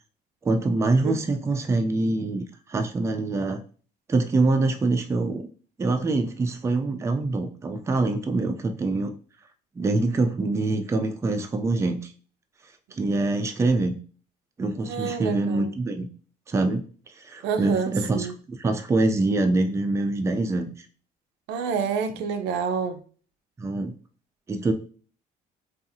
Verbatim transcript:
Quanto mais você consegue racionalizar. Tanto que uma das coisas que eu. Eu acredito que isso foi um, é um dom, é um talento meu que eu tenho desde que eu, me- que eu me conheço como gente, que é escrever. Eu consigo Ah, escrever legal. muito bem, sabe? Eu, Aham, eu faço, sim. eu faço poesia desde os meus dez anos. Ah, é, que legal. Então, e tu,